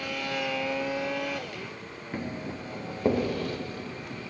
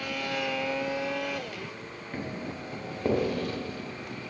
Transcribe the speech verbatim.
(no speech)